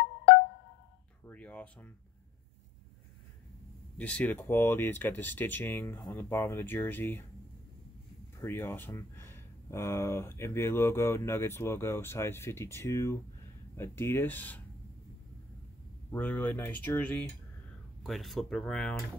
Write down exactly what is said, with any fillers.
Pretty awesome. You see the quality. It's got the stitching on the bottom of the jersey. Pretty awesome. Uh, N B A logo, Nuggets logo, size fifty-two, Adidas. Really, really nice jersey. Go ahead and flip it around.